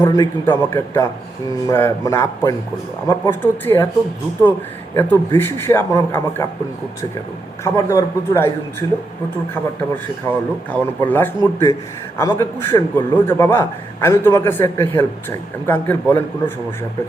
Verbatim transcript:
ধরনের কিন্তু আমাকে একটা মানে আপ্যায়ন করলো। আমার প্রশ্ন হচ্ছে এত দ্রুত এত বেশি সে আমার আমাকে আপ্যায়ন করছে কেন? খাবার দাবার প্রচুর আয়োজন ছিল, প্রচুর খাবার টাবার সে খাওয়ালো। খাওয়ানোর পর লাস্ট মুহূর্তে আমাকে কোশ্চেন করলো যে বাবা আমি তোমার কাছে একটা হেল্প চাই। আমাকে আঙ্কেল বলেন, কোনো সমস্যা? আপনাকে